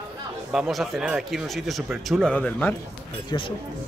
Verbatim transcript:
Vamos a cenar aquí en un sitio súper chulo, al lado del mar, precioso.